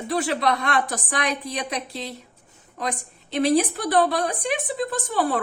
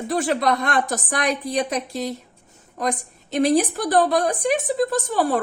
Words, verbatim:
дуже багато, сайт є такий. Ось. І мені сподобалося, я собі по-своєму